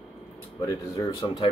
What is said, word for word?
but it deserves some type